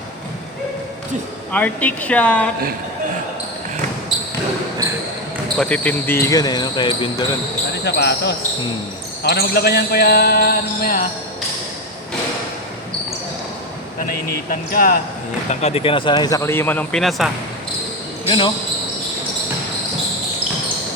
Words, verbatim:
Arctic shot! Pati tindigan eh, no? Kevin Durant. Pati sapatos. Hmm. Ako na maglaban yan, kuya. Anong may ah? Sana initan ka. Initan ka, di ka na sanay sa klima ng Pinas ah. Yun oh.